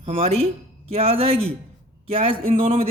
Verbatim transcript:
हमारी क्या आ जाएगी, क्या इन दोनों में